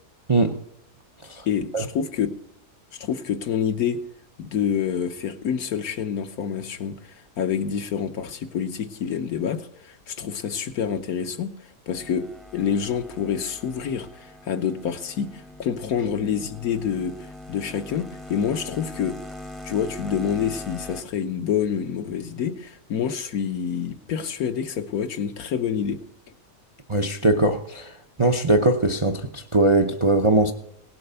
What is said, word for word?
Mm. Et je trouve que, je trouve que ton idée de euh, faire une seule chaîne d'information avec différents partis politiques qui viennent débattre, je trouve ça super intéressant parce que les gens pourraient s'ouvrir à d'autres partis, comprendre les idées de, de chacun. Et moi, je trouve que, tu vois, tu te demandais si ça serait une bonne ou une mauvaise idée. Moi, je suis persuadé que ça pourrait être une très bonne idée. Ouais, je suis d'accord. Non, je suis d'accord que c'est un truc qui pourrait, qui pourrait vraiment